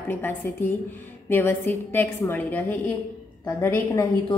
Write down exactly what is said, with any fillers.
આપણી પાસેથી વ્યવસ્થિત ટેક્સ મળી રહે એ. તો દરેકના હિતો